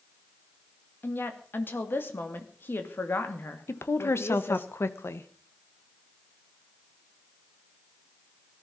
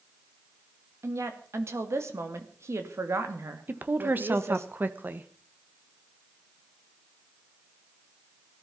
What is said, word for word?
And yet, until this moment, he had forgotten her. She pulled herself up quickly.